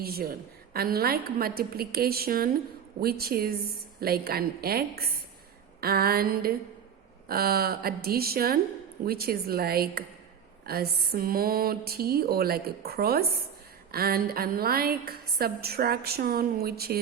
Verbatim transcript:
division. Unlike multiplication, which is like an X, and uh, addition, which is like a small t or like a cross, and unlike subtraction, which is